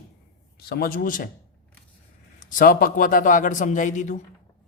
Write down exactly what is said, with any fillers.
સમજવું છે. સપક્વતા તો આગળ સમજાવી દીધું.